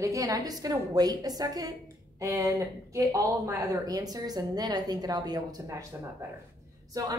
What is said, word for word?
But again, I'm just gonna wait a second and get all of my other answers, and then I think that I'll be able to match them up better. So I'm